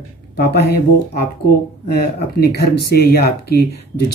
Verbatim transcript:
पापा हैं वो आपको अपने घर से या आपकी जो